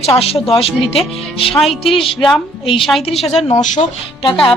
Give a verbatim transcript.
চারশো দশ মিনিটে সাঁত্রিশ গ্রাম এই সাঁত্রিশ হাজার নশো টাকা